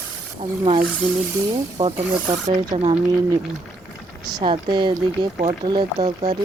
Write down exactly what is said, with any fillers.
আমি মাছগুলো দিয়ে পটলের তরকারিটা নামিয়ে নেব। সাথে এদিকে পটলের তরকারি